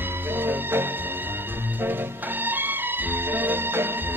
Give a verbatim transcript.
(no speech)